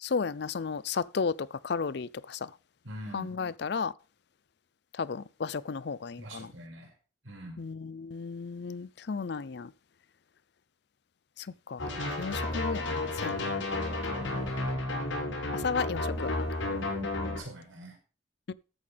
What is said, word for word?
そうやんな、その砂糖とかカロリーとかさ、う考ん。えたら多分和食の方がいいん和かな。食やね。ううーん。ん、そうなんや。そっか、洋食多いな。そうやな。朝は洋食。そうやね。うん